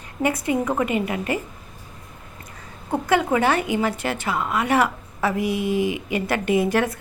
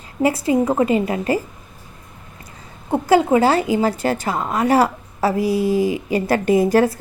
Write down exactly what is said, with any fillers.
next ఇంకొకటి ఏంటంటే కుక్కలు కూడా ఈ మధ్య చాలా అవి ఎంత డేంజరస్గా